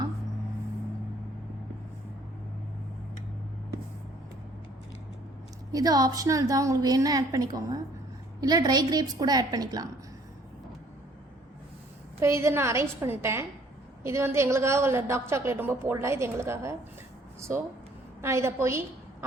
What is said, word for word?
இது ஆப்ஷனல் தான், உங்களுக்கு வேணும்னா ஆட் பண்ணிக்கோங்க, இல்லை ட்ரை கிரேப்ஸ் கூட ஆட் பண்ணிக்கலாம். இப்போ இதை நான் அரேஞ்ச் பண்ணிட்டேன். இது வந்து எங்களுக்காக டார்க் சாக்லேட் ரொம்ப போடல, இது எங்களுக்காக. ஸோ நான் இதை போய்